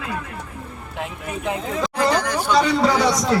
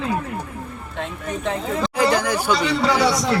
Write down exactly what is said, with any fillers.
thank you thank you